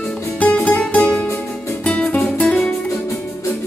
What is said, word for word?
(no speech)